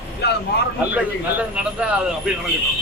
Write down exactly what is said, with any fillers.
நல்லது நல்லது நடந்தா அது அப்படியே நடக்கட்டும்.